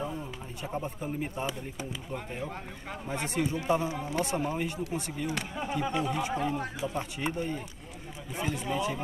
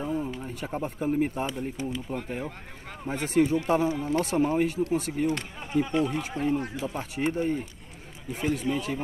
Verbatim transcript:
Então a gente acaba ficando limitado ali com, no plantel. Mas assim, o jogo estava na nossa mão e a gente não conseguiu impor o ritmo aí no, da partida e infelizmente aí